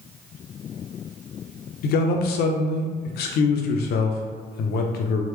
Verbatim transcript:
She got up suddenly, excused herself, and went to her room.